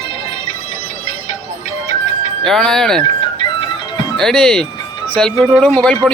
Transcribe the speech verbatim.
एवढा एवढे AD selfie उठो मोबाइल पड़